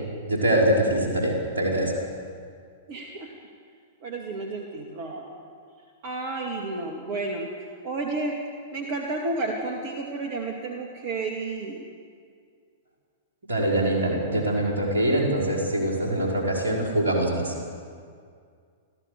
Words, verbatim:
ಜೊತೆ ತಿಳಿಸ್ತಾರೆ ತೆಗೆದ Pada zila del Ay, no, bueno. Oye, me encanta jugar contigo, pero ya me tengo que ir. Dale, dale, dale. Yo también me tengo que ir, entonces si gustas en otra ocasión jugamos más.